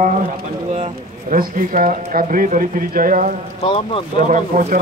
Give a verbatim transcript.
Reski Kadri dari Pidijaya mendapatkan voucher